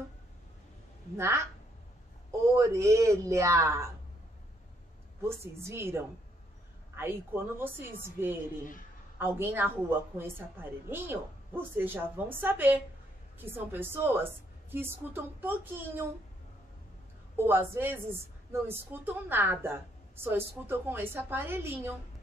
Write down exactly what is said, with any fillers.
na orelha. Vocês viram? Aí, quando vocês verem alguém na rua com esse aparelhinho, vocês já vão saber que são pessoas que escutam um pouquinho. Ou, às vezes, não escutam nada, só escutam com esse aparelhinho.